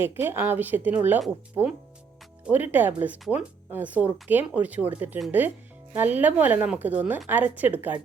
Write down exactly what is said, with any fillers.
ഇതിലേക്ക് ആവശ്യത്തിനുള്ള ഉപ്പും ഒരു ടേബിൾ സ്പൂൺ സുർക്കയും ഒഴിച്ചു കൊടുത്തിട്ടുണ്ട്. നല്ലപോലെ നമുക്കിതൊന്ന് അരച്ചെടുക്കാം.